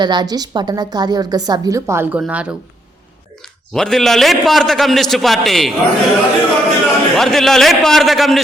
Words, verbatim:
రాజేష్ పట్టణ కార్యవర్గ సభ్యులు పాల్గొన్నారు. వర్ధిల్లాలి భారత కమ్యూనిస్టు పార్టీ, వర్ధిల్లాలి భారత కమ్యూనిస్టు